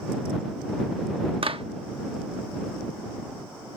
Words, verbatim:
(no speech)